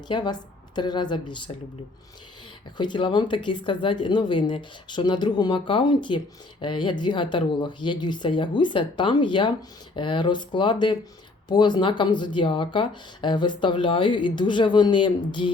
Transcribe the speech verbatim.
Я вас в три рази більше люблю. Хотіла вам таки сказати новини, що на другому аккаунті я двігаторолог Ядюся Ягуся, там я розклади по знакам зодіака виставляю і дуже вони діють.